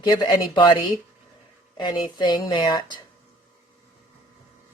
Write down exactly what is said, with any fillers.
give anybody anything that